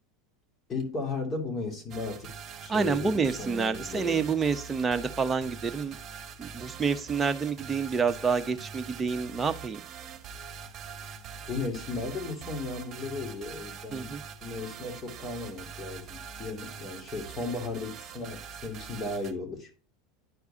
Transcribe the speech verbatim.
İlkbaharda bu mevsimde artık Aynen bu şey mevsimlerde, sanırım seneye bu görülebilir. mevsimlerde falan giderim. Bu mevsimlerde mi gideyim, biraz daha geç mi gideyim, ne yapayım? Bu mevsimlerde muson yağmurları oluyor. O Hı yüzden hı. bu mevsime çok kalmamak lazım. Yani, yani şey sonbahardaki sınav senin için daha iyi olur.